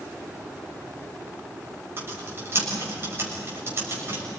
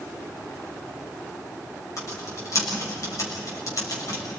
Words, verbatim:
(no speech)